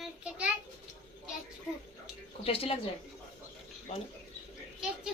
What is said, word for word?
খুব টেস্টি লাগছে বলো।